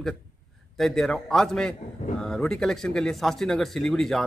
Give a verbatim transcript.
तय दे रहा हूँ। आज मैं रोटी कलेक्शन के लिए शास्त्री नगर सिलीगुड़ी जा